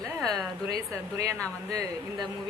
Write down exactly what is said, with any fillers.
துரை sir துரையண்ணா வந்து இந்த movie